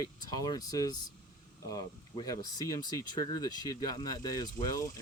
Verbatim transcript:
tolerances. Uh, we have a C M C trigger that she had gotten that day as well.